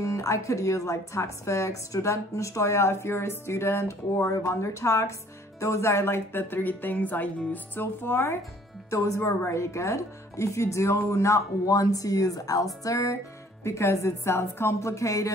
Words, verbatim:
I could use like TaxFix, Studentensteuer if you're a student, or Wandertax. Those are like the three things I used so far. Those were very good. If you do not want to use Elster because it sounds complicated